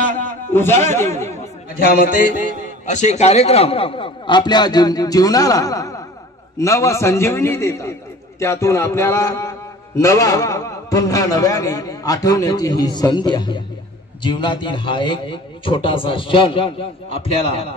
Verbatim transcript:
उजाळा देऊ माझ्या मते असे कार्यक्रम आपल्या जीवनाला नव संजीवनी देतात। त्यातून आपल्याला नवा पुन्हा नव्याने आठवण्याची ही संधी आहे। जीवनातील हा एक छोटासा क्षण आपल्याला